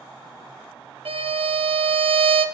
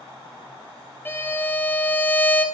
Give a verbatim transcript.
(no speech)